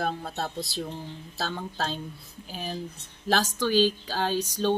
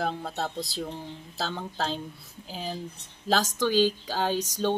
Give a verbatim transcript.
matapos yung tamang time. And last week I slowly